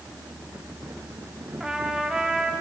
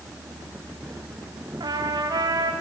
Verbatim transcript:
(no speech)